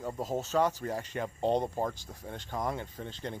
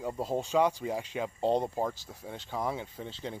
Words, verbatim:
of the whole shots. We actually have all the parts to finish Kong and finish getting